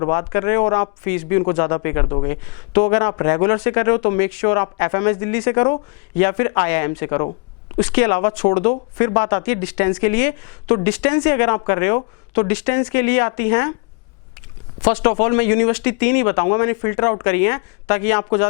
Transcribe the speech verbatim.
बर्बाद कर रहे हो और आप फीस भी उनको ज़्यादा पे कर दोगे। तो अगर आप रेगुलर से कर रहे हो तो मेक श्योर आप एफ एम एस दिल्ली से करो या फिर आई आई एम से करो, उसके अलावा छोड़ दो। फिर बात आती है डिस्टेंस के लिए। तो डिस्टेंस से अगर आप कर रहे हो तो डिस्टेंस के लिए आती हैं, फर्स्ट ऑफ ऑल मैं यूनिवर्सिटी तीन ही बताऊंगा, मैंने फिल्टर आउट करी हैं ताकि आपको